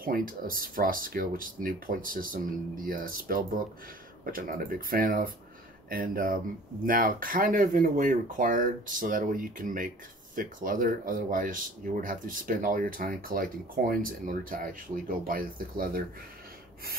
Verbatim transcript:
point of Frost skill, which is the new point system in the uh, spell book, which I'm not a big fan of. And um, now kind of in a way required, so that way you can make thick leather. Otherwise you would have to spend all your time collecting coins in order to actually go buy the thick leather